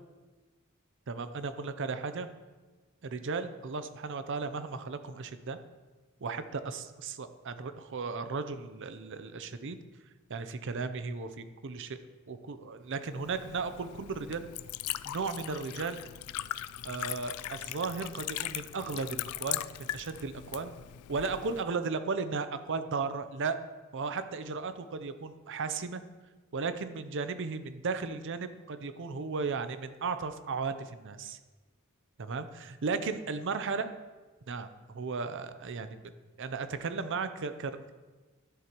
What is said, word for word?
تمام. أنا أقول لك على حاجة، الرجال الله سبحانه وتعالى مهما خلقهم أشداء، وحتى الرجل الشديد يعني في كلامه وفي كل شيء، لكن هناك لا أقول كل الرجال، نوع من الرجال آه الظاهر قد يكون من أغلب الأقوال، من أشد الأقوال، ولا أقول أغلب الأقوال إنها أقوال ضارة، لا، وحتى إجراءاته قد يكون حاسمة، ولكن من جانبه من داخل الجانب قد يكون هو يعني من أعطف عواطف الناس. تمام. لكن المرحلة نعم هو يعني أنا أتكلم معك ك